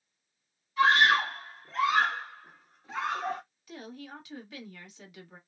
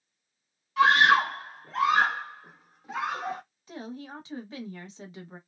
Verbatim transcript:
Still, he ought to have been here, said Debray.